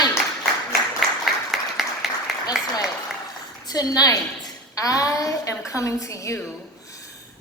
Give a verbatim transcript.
That's right. Tonight, I am coming to you